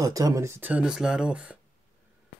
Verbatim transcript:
Oh damn, I need to turn this light off.